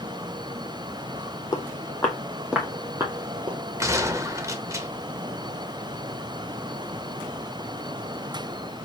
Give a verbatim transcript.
(no speech)